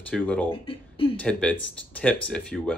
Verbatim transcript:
Two little tidbits, tips, if you will.